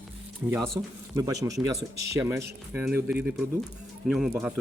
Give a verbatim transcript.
М'ясо. Ми бачимо, що м'ясо ще менш неоднорідний продукт. В ньому багато